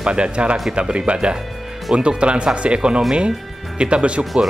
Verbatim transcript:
pada cara kita beribadah. Untuk transaksi ekonomi, kita bersyukur